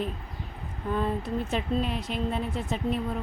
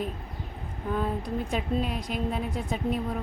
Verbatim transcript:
तुम्ही चटणी शेंगदाण्याच्या चटणीबरोबर